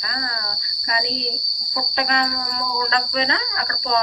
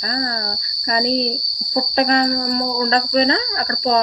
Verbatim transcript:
కానీ పుట్టగా ఉండకపోయినా అక్కడ పో